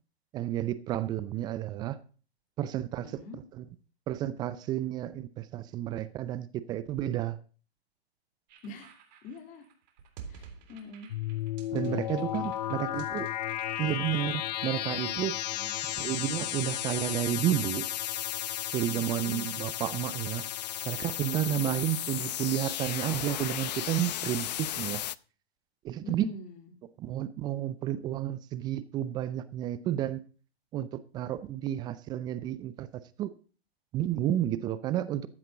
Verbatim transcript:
Yang jadi problemnya adalah persentase Mm-mm. persentasenya investasi mereka dan kita itu beda. Iyalah. Mm-mm. Dan mereka itu kan, mereka itu iya benar, mereka itu ujungnya udah kaya dari dulu, dari zaman bapak emaknya. Mereka tinggal nambahin pundi-pundi-hartanya aja, sedangkan kita nih prinsipnya itu tuh bingung Hmm. mau mau ngumpulin uang segitu banyaknya itu dan untuk taruh di hasilnya di investasi itu bingung gitu loh, karena untuk